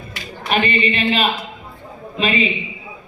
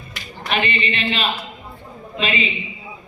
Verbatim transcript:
అదేవిధంగా మరి